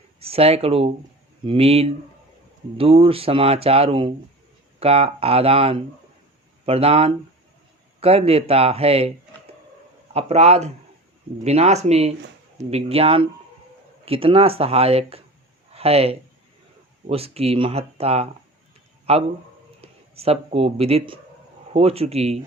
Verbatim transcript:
सैकड़ों मील दूर समाचारों का आदान प्रदान कर लेता है। अपराध विनाश में विज्ञान कितना सहायक है, उसकी महत्ता अब सबको विदित हो चुकी